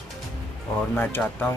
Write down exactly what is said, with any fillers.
और मैं चाहता हूँ